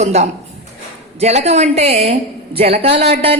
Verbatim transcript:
ఉందాం. జలకం అంటే జలకాలాడడానికి